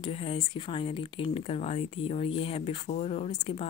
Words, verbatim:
जो है इसकी फाइनली टिंट करवा दी थी। और ये है बिफोर और इसके बाद